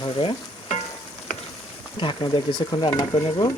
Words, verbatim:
হবে ঢাকনা দিয়ে কিছুক্ষণ রান্না করে নেব।